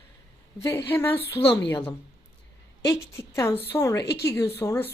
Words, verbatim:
Ve hemen sulamayalım. Ektikten sonra iki gün sonra